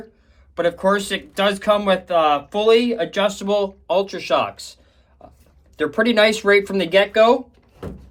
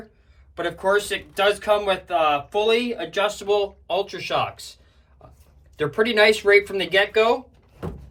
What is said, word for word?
but of course it does come with uh, fully adjustable Ultra Shocks. They're pretty nice right from the get-go.